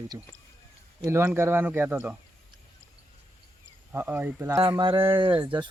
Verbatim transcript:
છું એ લોન કરવાનું કહેતો હતો. હા એ પેલા અમારે જશું